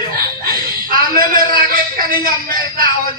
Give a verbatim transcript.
Ame merakit kaninga metaon.